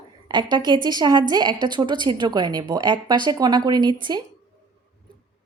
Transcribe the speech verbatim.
একটা কেচির সাহায্যে একটা ছোট ছিদ্র করে নেব। এক পাশে কোনা করে নিচ্ছি।